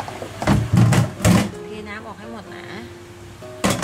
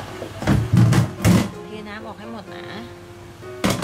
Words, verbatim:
เทน้ำออกให้หมดนะ